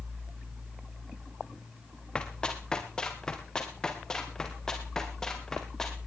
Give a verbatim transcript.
(no speech)